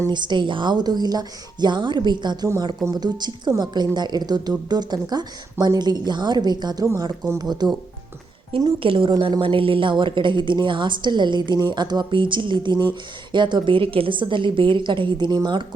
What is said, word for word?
ನಿಷ್ಠೆ ಯಾವುದೂ ಇಲ್ಲ. ಯಾರು ಬೇಕಾದರೂ ಮಾಡ್ಕೊಬೋದು. ಚಿಕ್ಕ ಮಕ್ಕಳಿಂದ ಹಿಡಿದು ದೊಡ್ಡವ್ರ ತನಕ ಮನೇಲಿ ಯಾರು ಬೇಕಾದರೂ ಮಾಡ್ಕೊಬೋದು. ಇನ್ನೂ ಕೆಲವರು ನಾನು ಮನೆಯಲ್ಲಿಲ್ಲ, ಹೊರಗಡೆ ಇದ್ದೀನಿ, ಹಾಸ್ಟೆಲಲ್ಲಿ ಇದ್ದೀನಿ ಅಥವಾ ಪಿ ಜಿಲಿದ್ದೀನಿ ಅಥವಾ ಬೇರೆ ಕೆಲಸದಲ್ಲಿ ಬೇರೆ ಕಡೆ ಇದ್ದೀನಿ ಮಾಡ್ಕೊ